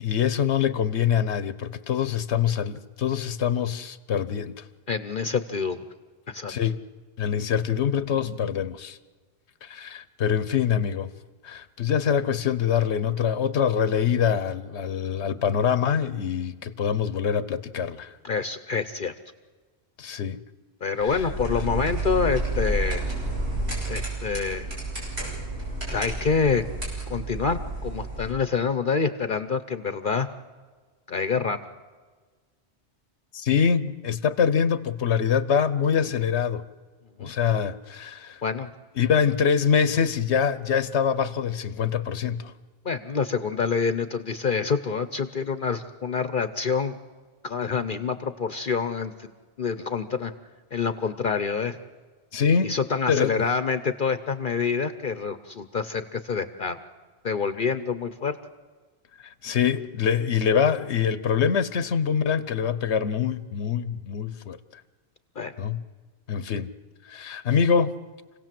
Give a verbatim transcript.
Y eso no le conviene a nadie, porque todos estamos, al- todos estamos perdiendo. En incertidumbre. Exacto. Sí, en la incertidumbre todos perdemos. Pero en fin, amigo, pues ya será cuestión de darle en otra, otra releída al, al- al panorama y que podamos volver a platicarla. Eso es cierto. Sí, Pero bueno, por los momentos, este, este, hay que continuar como está en el escenario mundial y esperando a que en verdad caiga rápido. sí, está perdiendo popularidad, va muy acelerado. O Ujú. sea, Bueno, iba en tres meses y ya, ya estaba abajo del cincuenta por ciento. bueno, la segunda ley de Newton dice eso, toda acción tiene una, una reacción con la misma proporción en, en contra, en lo contrario, ¿eh? Hizo Sí, tan pero aceleradamente todas estas medidas que resulta ser que se está devolviendo muy fuerte. sí, le- y le va, y el problema es que es un boomerang que le va a pegar muy, muy, muy fuerte, Bueno, ¿no? En fin. Amigo,